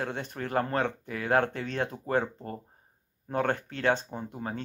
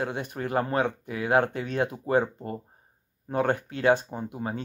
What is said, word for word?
destruir la muerte, darte vida a tu cuerpo, no respiras con tu manita.